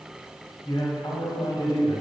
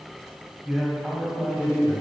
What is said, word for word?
You have powerful believers.